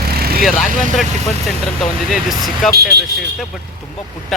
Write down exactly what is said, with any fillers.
ಇಲ್ಲಿ Raghavendra tiffin centre ಅಂತ ಒಂದಿದೆ. ಇದು ಸಿಕ್ಕಾಪಟ್ಟೆ ರಶ್ ಇರುತ್ತೆ, ಬಟ್ ತುಂಬ ಪುಟ್ಟ